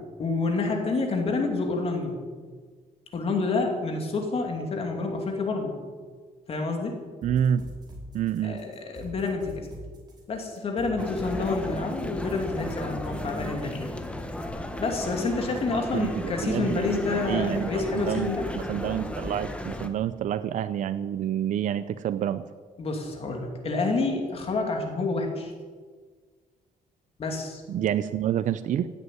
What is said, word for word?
والناحيه الثانيه كان بيراميدز واورلاندو. اورلاندو ده من الصدفه ان فرقه من جنوب افريقيا برضه، فاهم قصدي؟ امم آه بيراميدز كسب بس، فبيراميدز وصن داونز بيراميدز هيكسب بس. بس انت شايف ان اصلا كسيزون باريس ده باريس كويس؟ صن داونز طلعت صن داونز طلعت الاهلي، يعني ليه يعني تكسب بيراميدز؟ بص هقول لك، الاهلي خرج عشان هو وحش بس، يعني صن داونز ما كانش تقيل